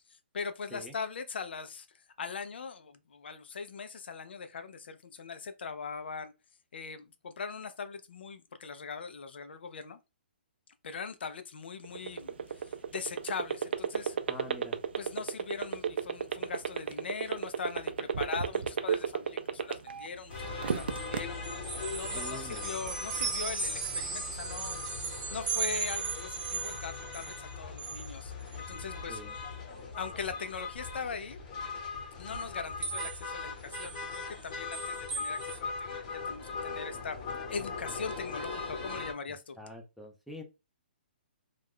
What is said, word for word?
Pero, pues, las Sí. tablets a las al año, o o a los seis meses, al año, dejaron de ser funcionales, se trababan, eh, compraron unas tablets muy porque las regaló las regaló el gobierno, pero eran tablets muy, muy desechables. Entonces, Ah, mira. pues, no sirvieron y fue un fue un gasto de dinero, no estaba nadie preparado, muchos padres de familia incluso las vendieron, muchos no las vendieron. No no no Mm. sirvió no sirvió el el experimento, o sea, no no fue algo positivo el darle tablets a todos los niños. Entonces, pues, Sí. aunque la tecnología estaba ahí, no nos garantizó el acceso a la educación. Yo creo que también antes de tener acceso a la tecnología tenemos que tener esta educación tecnológica, ¿cómo le llamarías tú? Exacto, sí.